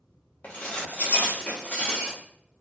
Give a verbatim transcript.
(no speech)